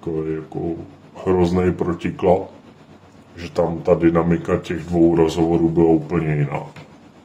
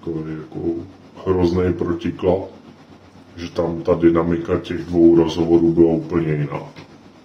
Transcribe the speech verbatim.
To je jako hrozný protiklad, že tam ta dynamika těch dvou rozhovorů byla úplně jiná.